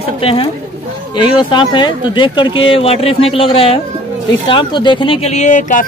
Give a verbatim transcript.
सकते हैं यही वो सांप है। तो देख करके वाटर स्नेक लग रहा है। तो इस सांप को देखने के लिए काफी